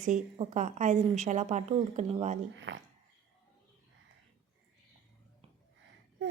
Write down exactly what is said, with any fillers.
వేసి ఒక ఐదు నిమిషాల పాటు ఉడకనివ్వాలి.